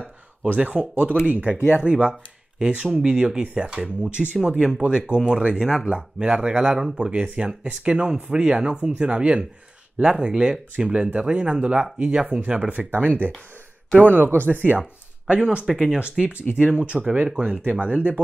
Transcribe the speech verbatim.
os dejo otro link aquí arriba. Es un vídeo que hice hace muchísimo tiempo de cómo rellenarla. Me la regalaron porque decían, es que no enfría, no funciona bien. La arreglé simplemente rellenándola y ya funciona perfectamente. Pero bueno, lo que os decía, hay unos pequeños tips y tiene mucho que ver con el tema del deporte.